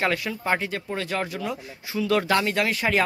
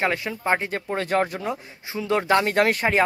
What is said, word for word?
collection, পার্টিতে পরে যাওয়ার জন্য সুন্দর দামি দামি শাড়ি